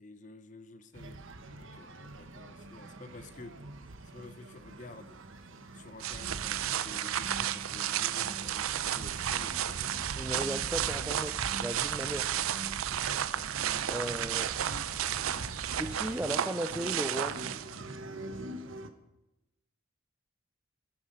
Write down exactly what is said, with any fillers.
Et je, je, je le savais. C'est pas parce que c'est pas parce que tu regardes sur Internet. On ne regarde pas sur Internet, la vie de ma mère. Euh, c'est qui à la fin de la série le roi?